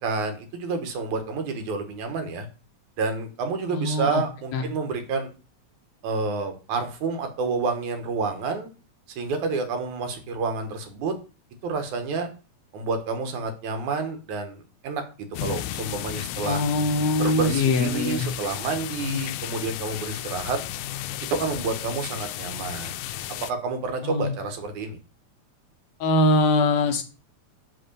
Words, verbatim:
dan itu juga bisa membuat kamu jadi jauh lebih nyaman ya. Dan kamu juga Oh, bisa oke, Kak. mungkin memberikan, eee, parfum atau wewangian ruangan, sehingga ketika kamu memasuki ruangan tersebut, itu rasanya membuat kamu sangat nyaman dan enak gitu kalau seumpamanya setelah Oh, berbersih iya diri, bener. setelah mandi, kemudian kamu beristirahat, itu akan membuat kamu sangat nyaman. Apakah kamu pernah coba Oh, cara seperti ini? eee,